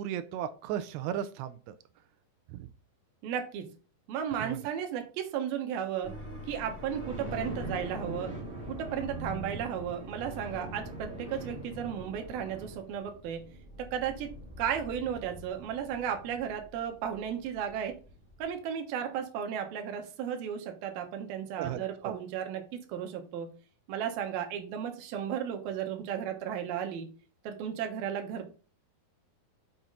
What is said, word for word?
पूर येतो अख्खं शहरच थांबतं. नक्कीच. मग माणसाने नक्कीच समजून घ्यावं, की आपण कुठपर्यंत जायला हवं, कुठपर्यंत थांबायला हवं. मला सांगा, आज प्रत्येकच व्यक्ती जर मुंबईत राहण्याचं स्वप्न बघतोय, तर कदाचित काय होईन हो त्याचं? मला सांगा, आपल्या घरात अ, पाहुण्यांची जागा आहे. कमीत कमी चार पाच पाहुणे आपल्या घरात सहज येऊ शकतात. आपण त्यांचा आदर, सहज. हो. पाहुणचार नक्कीच करू शकतो. मला सांगा, एकदमच शंभर लोकं जर तुमच्या घरात राहायला आली, तर तुमच्या घराला घर